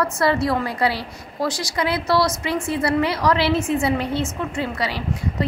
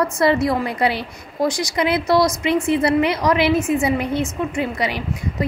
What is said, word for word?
बहुत सर्दियों में करें, कोशिश करें तो स्प्रिंग सीज़न में और रेनी सीज़न में ही इसको ट्रिम करें। तो